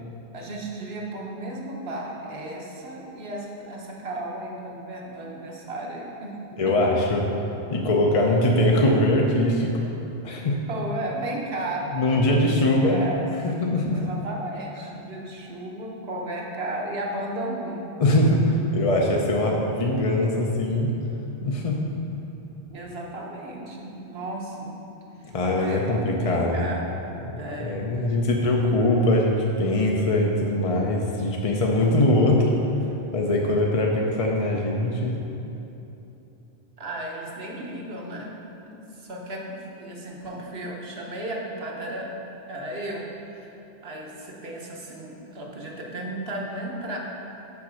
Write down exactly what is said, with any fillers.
A gente devia pôr no mesmo bar essa e essa, essa Carol aí do, aniver- do aniversário aí. Eu acho. E colocar um que tenha cover artístico. Pô, é bem caro, Num dia de vinte mil chuva. reais. Exatamente. Um dia de chuva, cover caro e a banda ruim. Eu acho que essa é uma vingança, assim. Exatamente. Nossa. Ai, mas Ah, é é complicado. complicado. É. É, a gente se preocupa, a gente pensa e tudo mais. A gente pensa muito no outro, mas aí quando é pra pensar na gente. Ah, eles nem ligam, né? Só quer, e assim, como fui eu que chamei, a culpada era, era eu. Aí você pensa assim, ela podia ter perguntado para entrar.